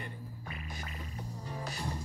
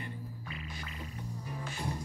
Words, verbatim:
(no speech)